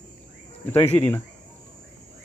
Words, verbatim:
e tangerina.